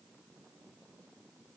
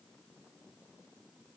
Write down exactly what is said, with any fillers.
(no speech)